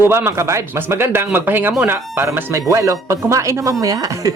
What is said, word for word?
O ba mga ka-vibes, mas magandang magpahinga muna para mas may buwelo pag kumain na mamaya.